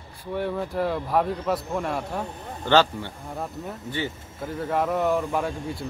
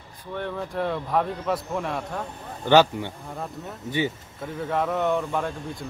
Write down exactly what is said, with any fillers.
सोए हुए थे, भाभी के पास फोन आया था रात में। हाँ रात में जी, करीब ग्यारह और बारह के बीच में।